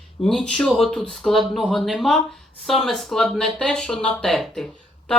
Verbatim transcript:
Нічого тут складного нема. Саме складне те, що натерти.